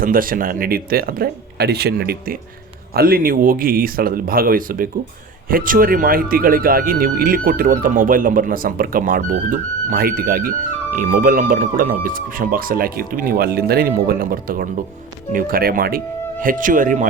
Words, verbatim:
ಸಂದರ್ಶನ ನಡೆಯುತ್ತೆ, ಅಂದರೆ ಅಡಿಷನ್ ನಡೆಯುತ್ತೆ. ಅಲ್ಲಿ ನೀವು ಹೋಗಿ ಈ ಸ್ಥಳದಲ್ಲಿ ಭಾಗವಹಿಸಬೇಕು. ಹೆಚ್ಚುವರಿ ಮಾಹಿತಿಗಳಿಗಾಗಿ ನೀವು ಇಲ್ಲಿ ಕೊಟ್ಟಿರುವಂಥ ಮೊಬೈಲ್ ನಂಬರ್ನ ಸಂಪರ್ಕ ಮಾಡಬಹುದು. ಮಾಹಿತಿಗಾಗಿ ಈ ಮೊಬೈಲ್ ನಂಬರ್ನು ಕೂಡ ನಾವು ಡಿಸ್ಕ್ರಿಪ್ಷನ್ ಬಾಕ್ಸಲ್ಲಿ ಹಾಕಿರ್ತೀವಿ. ನೀವು ಅಲ್ಲಿಂದಲೇ ನಿಮ್ಮ ಮೊಬೈಲ್ ನಂಬರ್ ತೊಗೊಂಡು ನೀವು ಕರೆ ಮಾಡಿ ಹೆಚ್ಚುವರಿ ಮಾಹಿತಿ